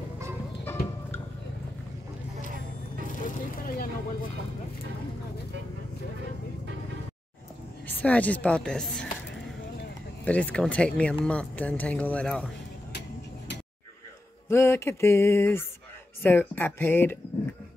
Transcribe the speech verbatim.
So I just bought this, but it's gonna take me a month to untangle it all. Look at this. So I paid